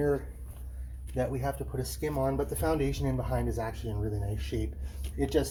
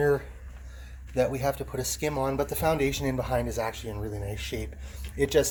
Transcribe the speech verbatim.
that we have to put a skim on, but the foundation in behind is actually in really nice shape. It just